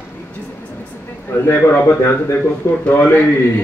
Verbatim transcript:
अब ध्यान से देखो उसको, ट्रॉली